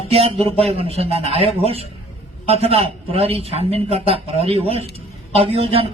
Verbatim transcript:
हथियार दुरुपयोग अनुसंधान आयोग होस् अथवा प्रहरी छानबिन कर्ता प्रहरी होस्, अभियोजन